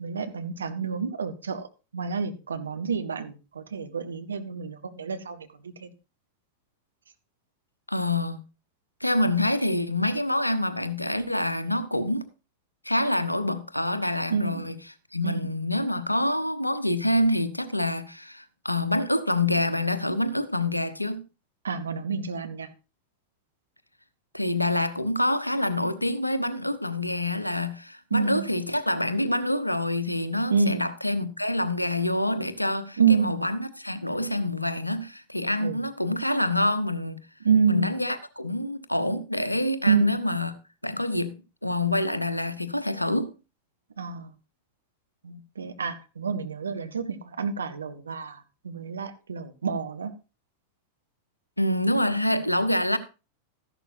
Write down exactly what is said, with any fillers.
với lại bánh tráng nướng ở chợ. Ngoài ra thì còn món gì bạn có thể gợi ý thêm cho mình được không? Nếu lần sau mình có đi thêm. Ờ, theo mình thấy thì mấy món ăn mà bạn kể là nó cũng khá là nổi bật ở Đà Ừ. Lạt rồi. Thì Ừ. mình nếu mà có món gì thêm thì chắc là ờ, bánh ướt lòng gà. Bạn đã thử bánh ướt lòng gà chưa? À, món đó mình chưa ăn nha. Thì Đà Lạt cũng có khá là nổi tiếng với bánh ướt lòng gà á, là Ừ. bánh ướt thì chắc là bạn biết bánh ướt rồi, thì nó sẽ Ừ. đập thêm một cái lòng gà vô á để cho Ừ. cái màu bánh nó sang đổi sang màu vàng á, thì Ồ. ăn nó cũng khá là ngon. Mình Ừ. mình đánh giá cũng ổn để Ừ. ăn, nếu mà bạn có dịp ờ, quay lại Đà Lạt thì có thể thử. À, ok. À, đúng rồi, mình nhớ rồi, lần trước mình còn ăn cả lẩu gà với lại lẩu bò đó. Ừ, đúng rồi, hay lẩu gà lá